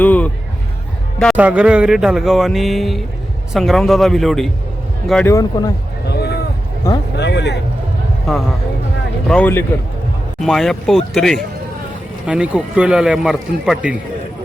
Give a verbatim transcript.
सागर वगैरे ढालगाव आणि संग्रामदादा भिलवडी. गाडीवान कोण आहे? हां हां हां रावलेकर. मायाप्पा उतरे आणि कोकटवेला मार्तन पाटील.